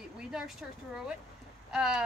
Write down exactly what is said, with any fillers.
we nursed her through it. Uh,